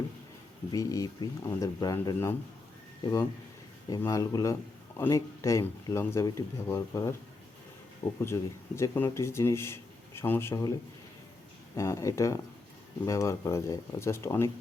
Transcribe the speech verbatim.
BEP আমাদের ব্র্যান্ডের নাম, এবং এই মালগুলো অনেক টাইম লংজিভিটি ব্যবহার করার উপযোগী। যে কোনো একটি জিনিস সমস্যা হলে এটা ব্যবহার করা যায়, জাস্ট অনেক